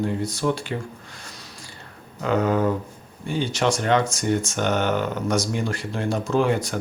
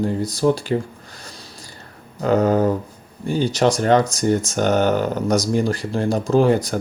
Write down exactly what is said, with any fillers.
відсотків. І час реакції це на зміну хідної напруги це